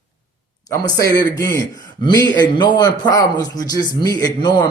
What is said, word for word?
I'm going to say that again. Me ignoring problems was just me ignoring